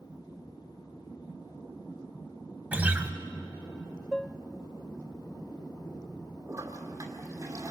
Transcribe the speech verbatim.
(no speech)